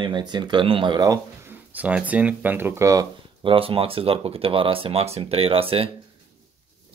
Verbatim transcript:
mai țin că nu mai vreau să mai țin pentru că vreau să mă axez doar pe câteva rase, maxim trei rase.